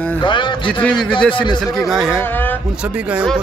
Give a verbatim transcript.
जितनी भी विदेशी नस्ल की गाय हैं उन सभी गायों को